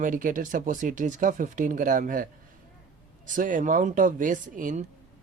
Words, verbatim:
Medicated suppositories का fifteen gram है। So amount of waste in